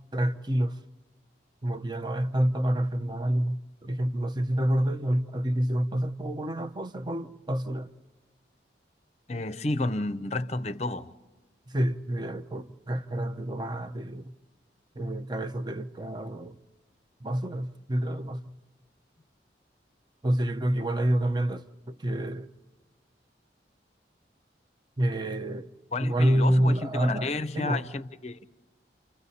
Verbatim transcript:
tranquilos, como que ya no es tanta parafernalia. Por ejemplo, no sé si te acuerdas, a a ti te hicieron pasar como por una fosa con basura. Eh, sí, con restos de todo. Sí, eh, con cáscaras de tomate, eh, cabezas de pescado, basura, literal basura. Entonces yo creo que igual ha ido cambiando eso, porque eh, Igual es peligroso, porque hay igual gente con a- sí, alergia, hay po, gente que,